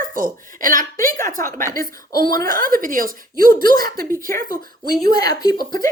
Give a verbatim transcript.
careful. And I think I talked about this on one of the other videos. You do have to be careful when you have people, particularly